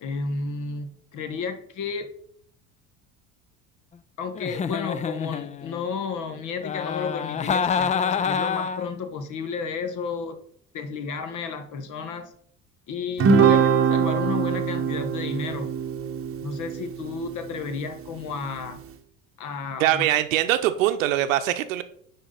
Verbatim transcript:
Em, creería que, aunque, bueno, como no, mi ética no me lo permitiría, intento salir lo más pronto posible de eso, desligarme de las personas y poder salvar una buena cantidad de dinero. No sé si tú te atreverías como a, a Claro, mira, entiendo tu punto. Lo que pasa es que tú